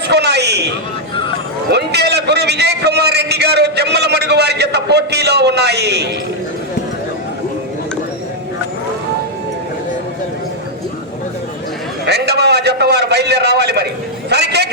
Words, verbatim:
ఒంటేల గురు విజయ్ కుమార్ రెడ్డి గారు జమ్మల మడుగు వారి జత పోటీలో ఉన్నాయి. రెండవ జత వారు బయలుదేరి రావాలి మరి.